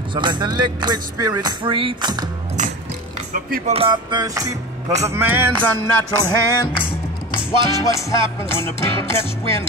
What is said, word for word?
So let the liquid spirit free. The people are thirsty because of man's unnatural hand. Watch what happens when the people catch wind.